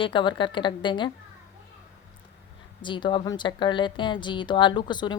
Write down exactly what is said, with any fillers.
ये कवर करके रख देंगे जी। तो अब हम चेक कर लेते हैं जी। तो आलू कसूरी